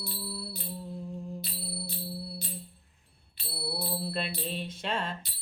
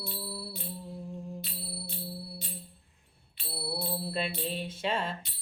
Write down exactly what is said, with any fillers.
Om Ganesha